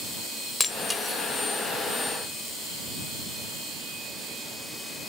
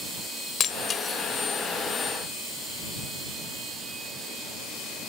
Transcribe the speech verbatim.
(no speech)